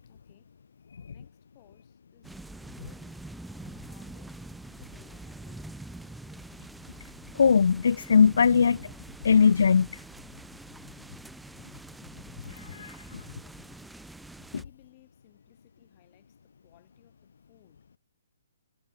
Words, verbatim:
Okay. Next course is Oh, it's simple yet elegant. I believe simplicity highlights the quality of the food.